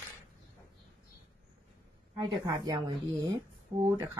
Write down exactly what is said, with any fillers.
အဲ့တစ်ခါပြန်ဝင်ပြီးရင်ဟိုးတစ်ခါ